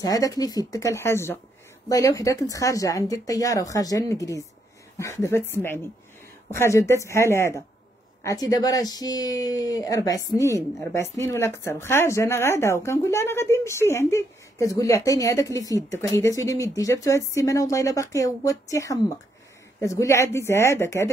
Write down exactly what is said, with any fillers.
هذاك اللي فيدتك الحاجه. والله الا وحده كنت خارجه عندي الطياره وخارجه للانجليز دابا تسمعني وخارجه دات بحال هذا، عرفتي دابا راه شي اربع سنين اربع سنين ولا اكثر، وخارجه انا غادا وكنقول لها انا غادي نمشي عندي، كتقول لي عطيني هذاك اللي في يدك، وحيداتو لي من يدي جبتو هاد السيمانه والله الا باقي هو تيحمق، كتقول لي عديت هذاك هذاك